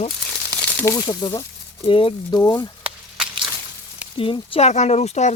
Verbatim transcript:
बघू शकतो तर एक दोन तीन चार कांड्यावर ऊस तयार